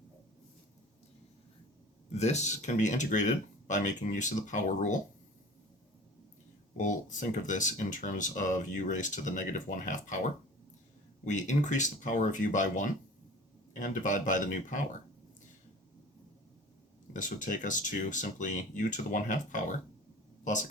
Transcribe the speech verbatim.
This can be integrated by making use of the power rule. We'll think of this in terms of u raised to the negative one half power. We increase the power of u by one and divide by the new power. This would take us to simply u to the one half power plus a